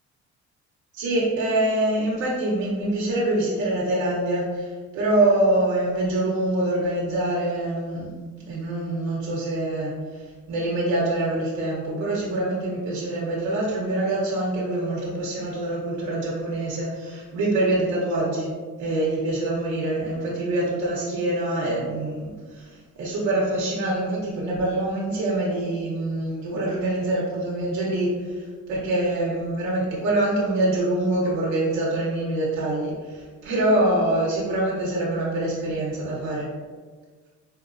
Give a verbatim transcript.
Sì, eh, infatti mi, mi piacerebbe visitare la Thailandia, però è un viaggio lungo da organizzare mm, e non, non so se nell'immediato ne avrò il tempo, però sicuramente mi piacerebbe. Tra l'altro il mio ragazzo anche lui è molto appassionato della cultura giapponese, lui per via dei tatuaggi, e gli piace da morire, e infatti lui ha tutta la schiena e mm, è super affascinato, infatti ne parlavamo insieme di, mm, di voler organizzare appunto un viaggio lì perché mm, veramente, e quello è anche un viaggio lungo che va organizzato nei minimi dettagli, però sicuramente sarebbe una bella esperienza da fare.